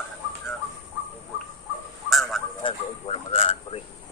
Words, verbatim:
Meno male, non è vero,